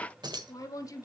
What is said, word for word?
Why won't you